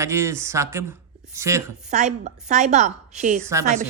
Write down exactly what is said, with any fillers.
जी साकिब शेख साहिब साहिबा शेख साहिबा